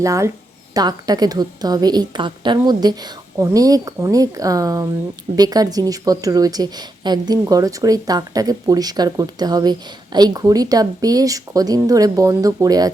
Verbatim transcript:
লাল তাকটাকে ধরতে হবে। এই তাকটার মধ্যে অনেক অনেক বেকার জিনিসপত্র রয়েছে। একদিন গরজ করে এই তাকটাকে পরিষ্কার করতে হবে। এই ঘড়িটা বেশ কদিন ধরে বন্ধ পড়ে আছে।